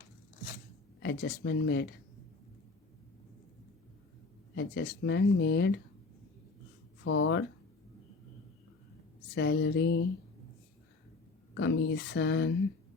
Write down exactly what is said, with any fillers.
adjustment made, adjustment made for salary, commission,